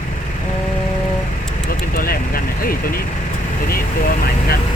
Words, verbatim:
โอ้รถเป็นตัวแรกเหมือนกันเนี่ยเอ้ยตัวนี้ตัวนี้ตัวใหม่เหมือนกัน